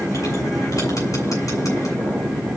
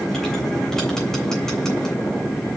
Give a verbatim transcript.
(no speech)